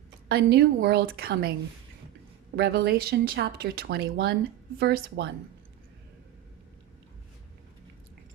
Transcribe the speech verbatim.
A New World Coming. Revelation chapter twenty-one, verse one.